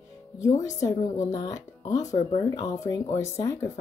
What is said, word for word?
Your servant will not offer burnt offering or sacrifice